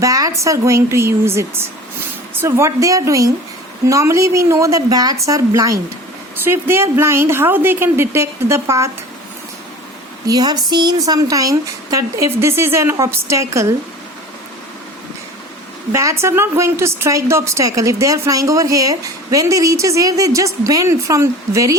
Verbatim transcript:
bats are going to use it. So what they are doing, normally we know that bats are blind. So if they are blind, how they can detect the path? You have seen sometime that if this is an obstacle, bats are not going to strike the obstacle. If they are flying over here, when they reaches here, they just bend from very